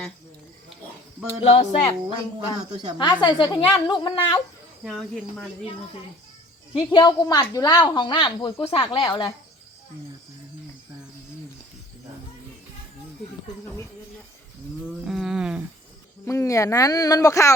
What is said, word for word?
เบอร์รอแซ่บหาใส่เสื้อขยันลูกมันหนาวหนาวเย็นมาเลยมาเลยสีเขียวกูหมัดอยู่เล่าห้องน้ำผุดกูสักแล้วเลยอืมมึงอย่านั้นมันบอกข่าว